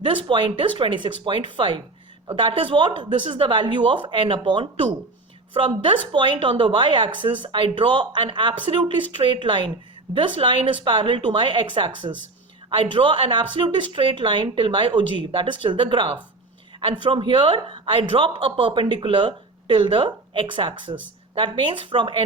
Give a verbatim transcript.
This point is twenty-six point five. That is what? This is the value of n upon two. From this point on the y-axis, I draw an absolutely straight line. This line is parallel to my x-axis. I draw an absolutely straight line till my ogive, that is till the graph. And from here, I drop a perpendicular till the x-axis. That means from n